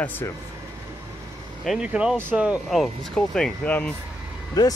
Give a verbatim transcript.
massive. And you can also, oh, this cool thing, um, this